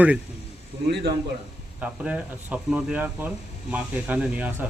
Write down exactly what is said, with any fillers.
দামপাড়া। তারপরে স্বপ্ন দেওয়ার পর মাকে এখানে নিয়ে আসা